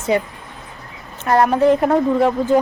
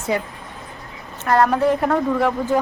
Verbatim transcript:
আর আমাদের এখানেও দুর্গাপুজো